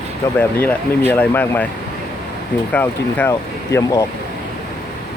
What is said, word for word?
ก็แบบนี้แหละไม่มีอะไรมากมายหิวข้าวกินข้าวเตรียมออก